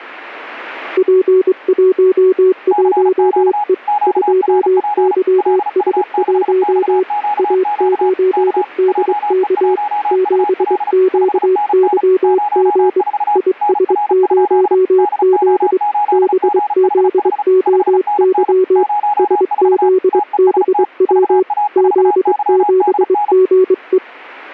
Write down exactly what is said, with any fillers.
(no speech)